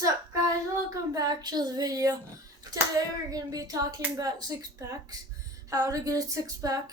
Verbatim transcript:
What's up, guys? Welcome back to the video. Today we're going to be talking about six packs, how to get a six pack